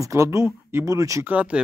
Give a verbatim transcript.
в кладу і буду чекати.